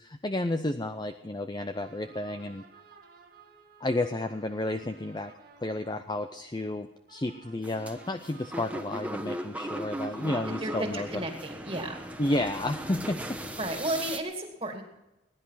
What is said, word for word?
Again, this is not like, you know, the end of everything, and I guess I haven't been really thinking that clearly about how to keep the, uh, not keep the spark alive, but making sure that, you know, he You're still that you're knows what. connecting. Yeah. Yeah. Right. Well, I mean, and it's important